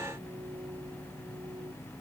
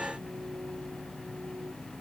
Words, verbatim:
(no speech)